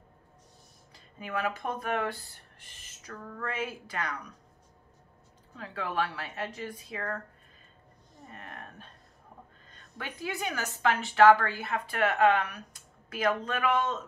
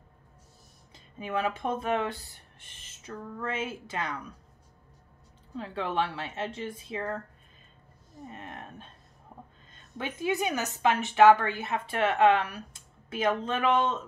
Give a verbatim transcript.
And you want to pull those straight down. I'm going to go along my edges here. And with using the sponge dauber, you have to um, be a little